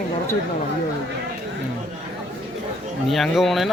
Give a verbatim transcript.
நீ அங்கே போனேன்னா